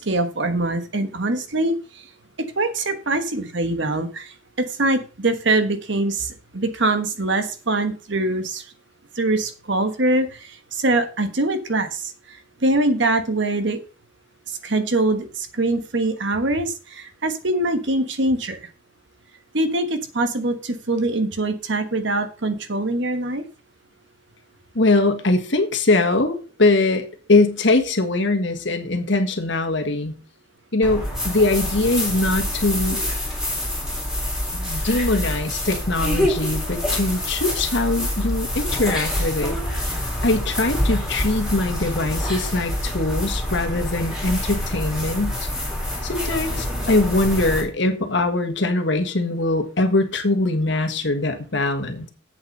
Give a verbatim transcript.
scale for a month, and honestly, it worked surprisingly well. It's like the food becomes becomes less fun through s- through scroll through, so I do it less. Pairing that with scheduled screen-free hours has been my game changer. Do you think it's possible to fully enjoy tech without controlling your life? Well, I think so, but it takes awareness and intentionality. You know, the idea is not to demonize technology, but to choose how you interact with it. I try to treat my devices like tools rather than entertainment. Sometimes I wonder if our generation will ever truly master that balance.